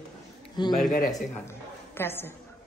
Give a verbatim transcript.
Burger ऐसे खाते हैं। कैसे?